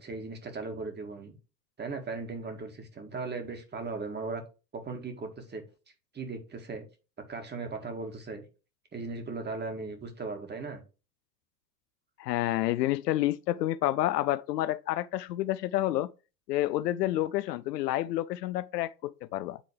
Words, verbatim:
সেই জিনিসটা চালু করে দিব আমি, তাই না? প্যারেন্টিং কন্ট্রোল সিস্টেম, তাহলে বেশ ভালো হবে। মানে ওরা কখন কি করতেছে, কি দেখতেছে, বা কার সঙ্গে কথা বলতেছে, এই জিনিসগুলো তাহলে আমি বুঝতে পারবো, তাই না? হ্যাঁ, এই জিনিসটা লিস্টটা তুমি পাবা। আবার তোমার এক- আরেকটা সুবিধা সেটা হলো যে ওদের যে লোকেশন, তুমি লাইভ লোকেশনটা ট্র্যাক করতে পারবা।